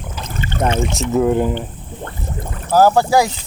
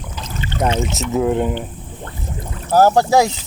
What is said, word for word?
Kahit siguro na. Apat guys.